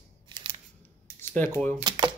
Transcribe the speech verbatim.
spare coil.